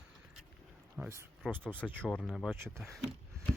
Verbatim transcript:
Ось просто все чорне, бачите?